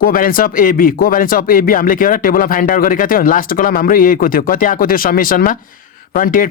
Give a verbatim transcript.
कोभ्यालेन्स of AB कोभ्यालेन्स of AB हामीले के गरेर टेबलमा फाइन्ड आउट गरेका थियौँ। लास्ट कलम हाम्रो ए को थियो, कति आएको थियो समेसनमा ट्वेन्टी एट